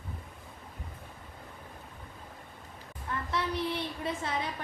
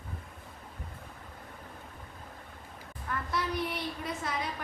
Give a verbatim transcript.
आता मी हे इकडे साऱ्या